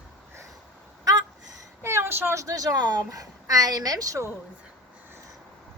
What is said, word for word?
Ah! Et on change de jambe. Allez, même chose.